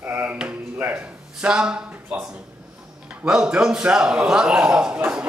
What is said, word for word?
Um, lead. Sam? Platinum. Well done, Sam. Oh, oh, oh.